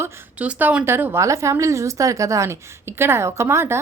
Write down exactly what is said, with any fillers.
చూస్తూ ఉంటారు, వాళ్ళ ఫ్యామిలీలు చూస్తారు కదా అని. ఇక్కడ ఒక మాట